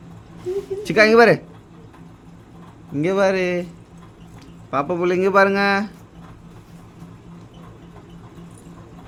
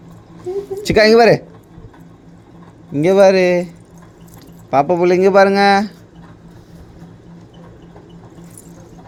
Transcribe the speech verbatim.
சிக்கா இங்கே பாரு, இங்கே பாரு பாப்பா புள்ள, இங்கே பாருங்க.